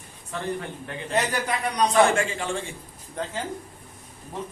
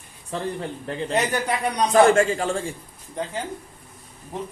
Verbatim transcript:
sir এই ব্যাগে এই যে টাকার নাম্বার এই ব্যাগে কালো ব্যাগে দেখেন